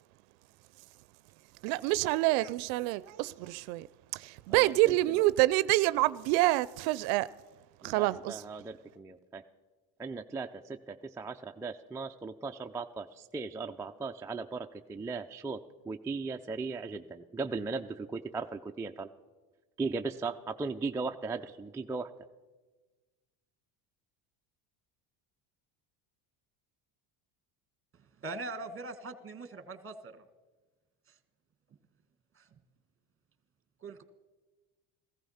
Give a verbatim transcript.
لا مش عليك مش عليك، اصبر شوي. باي دير لي ميوت، انا يدي معبيات فجأة. خلاص اصبر. درتك ميوت. هاي عندنا ثلاثة ستة تسعة عشرة إحدى عشر اثنا عشر ثلاثة عشر أربعة عشر، ستيج أربعة عشر على بركة الله، شوط كويتية سريع جدا. قبل ما نبدو في الكويتية، تعرف الكويتية انت؟ دقيقة بس، اعطوني دقيقة واحدة هدرسوا، دقيقة واحدة. أنا أعرف فراس حطني مشرف على الفصل. كلكم